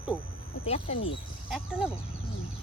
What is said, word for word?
একটা নিয়ে একটা নেবো।